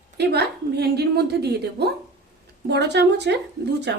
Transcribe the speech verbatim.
এবার ভেন্ডির মধ্যে দিয়ে দেব বড় চামচের দু চামচ